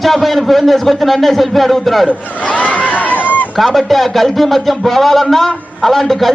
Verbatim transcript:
పైన ఫోన్ చేసుకొచ్చి నన్నే సెల్ఫీ అడుగుతున్నాడు. కాబట్టి ఆ కల్తీ మద్యం పోవాలన్నా అలాంటి